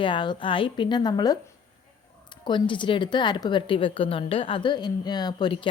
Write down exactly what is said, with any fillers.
ആയി. പിന്നെ നമ്മൾ കൊഞ്ചിച്ചിരി എടുത്ത് അരപ്പ് പുരട്ടി വെക്കുന്നുണ്ട്, അത് പൊരിക്കാൻ